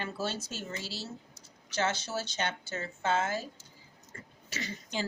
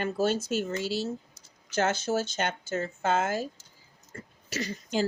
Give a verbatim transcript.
I'm going to be reading Joshua chapter five, and